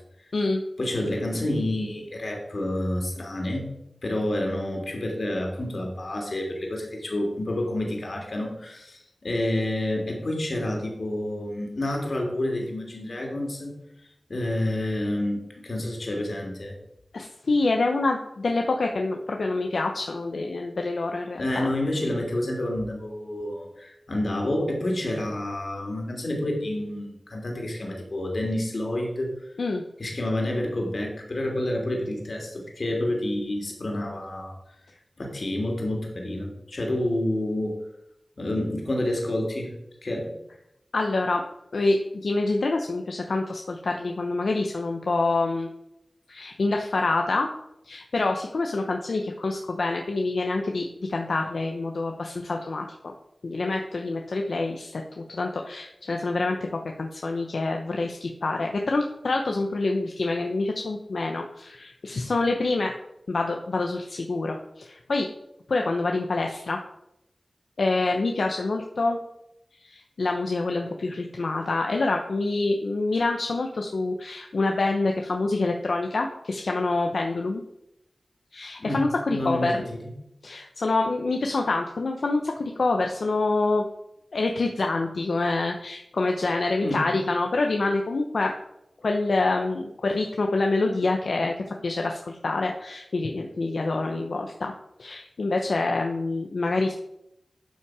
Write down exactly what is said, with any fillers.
Mh. Poi c'erano delle canzoni rap strane, però erano più per appunto la base, per le cose che dicevo, proprio come ti caricano. Ehm, e poi c'era tipo Natural pure degli Imagine Dragons, ehm, che non so se ce l'hai presente. Sì, ed è una delle poche che no proprio non mi piacciono de delle loro in Eh no, realtà. invece la mettevo sempre quando andavo andavo. E poi c'era una canzone pure di un cantante che si chiama tipo Dennis Lloyd, Mh. che si chiamava Never Go Back, però era quello era pure per il testo, perché proprio ti spronava. Infatti molto, molto carino. Cioè tu, uhm, quando li ascolti? Perché Allora, uhm, gli Imagine Dragons mi piace tanto ascoltarli quando magari sono un po', mhmm, indaffarata, però siccome sono canzoni che conosco bene, quindi mi viene anche di di cantarle in modo abbastanza automatico. Quindi le metto lì, metto le playlist e tutto, tanto ce ne sono veramente poche canzoni che vorrei skippare, che tra l tra l'altro son pure le ultime che mi piacciono un po' meno. E se sono le prime vado vado sul sicuro. Poi pure quando vado in palestra, ehm, mi piace molto la musica quella un po' più ritmata e allora mi mi lancio molto su una band che fa musica elettronica, che si chiamano Pendulum e fanno un Mh, sacco di non li ho mai cover. sentiti. Sono m mi piacciono tanto, fanno fanno un sacco di cover, sono elettrizzanti come come genere, mi Mh. caricano, però rimane comunque quel mhmm, quel ritmo, quella melodia che che fa piacere ascoltare, quindi quindi li adoro ogni volta. Invece, mhmm, magari